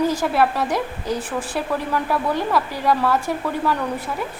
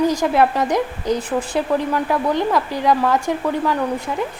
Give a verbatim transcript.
হিসাবে আপনাদের এই সর্ষের পরিমাণটা বললাম, আপনারা মাছের পরিমাণ অনুসারে